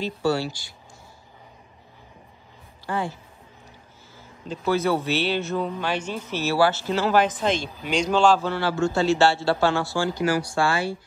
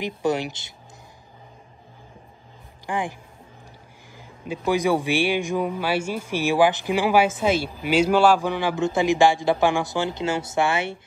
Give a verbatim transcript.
gripante. Ai, depois eu vejo, mas enfim, eu acho que não vai sair. Mesmo eu lavando na brutalidade da Panasonic, não sai.